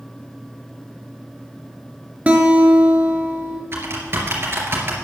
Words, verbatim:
(no speech)